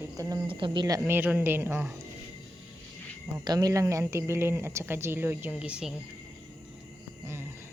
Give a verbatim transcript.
Dito naman sa kabila, meron din, oh. oh kami lang ni Auntie Bilin at saka G-Lord yung gising. Mm.